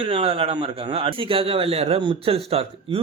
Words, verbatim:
விளையாடாம இருக்காங்க. அடிக்காக விளையாடுற Mitchell Stark